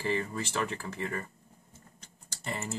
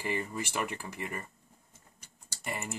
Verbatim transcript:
Okay, restart your computer, and you